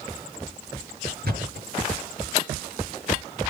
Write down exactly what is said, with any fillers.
(no speech)